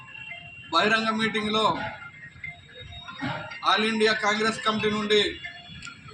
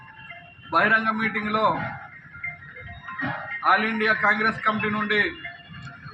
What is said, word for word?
బహిరంగ మీటింగ్లో all India Congress committee నుండి